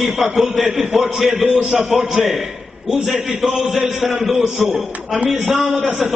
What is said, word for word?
fakultet u Foči je duša Foče. Uzeti to, uzeli ste nam dušu, a mi znamo da se to